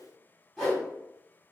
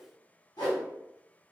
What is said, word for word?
(no speech)